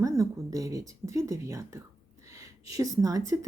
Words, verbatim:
У мене кут дев'ять, дві дев'ятих. шістнадцять